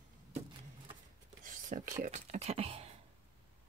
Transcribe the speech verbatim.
So cute. Okay.